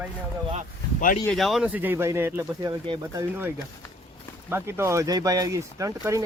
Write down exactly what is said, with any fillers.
વાડીએ જવાનું છે જયભાઈ ને, એટલે પછી હવે ક્યાંય બતાવી ન હોય ગયા. બાકી તો જયભાઈ સ્ટન્ટ કરીને